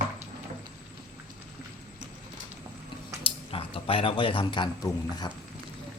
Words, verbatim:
ต่อไปเราก็จะทำการปรุงนะครับ